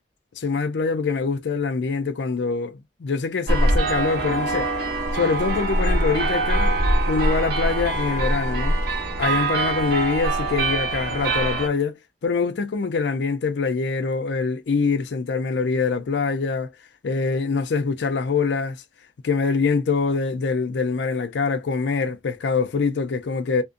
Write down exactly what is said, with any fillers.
Soy más de playa porque me gusta el ambiente cuando yo sé que se pasa el calor, pero no sé. Sobre todo porque, por ejemplo, ahorita acá uno va a la playa en el verano, ¿no? Allá en Panamá cuando vivía sí que iba cada rato a la playa, pero me gusta es como que el ambiente playero, el ir, sentarme en la orilla de la playa, eh, no sé, escuchar las olas, que me dé el viento de- del, del mar en la cara, comer pescado frito, que es como que